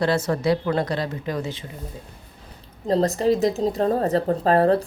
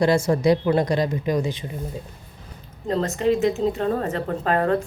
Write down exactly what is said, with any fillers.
करा, स्वाध्याय पूर्ण करा. भेटूया उद्याच्या व्हिडिओमध्ये. नमस्कार विद्यार्थी मित्रांनो, आज आपण पाहणार आहोत